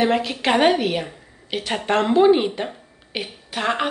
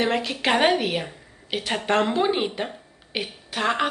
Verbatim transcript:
Además que cada día está tan bonita, está